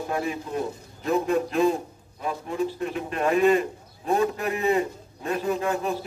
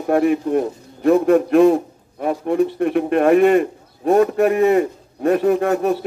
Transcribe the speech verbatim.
तारीख को जोगदर जोग आप पोलिंग स्टेशन पे आइए, वोट करिए। नेशनल कांग्रेस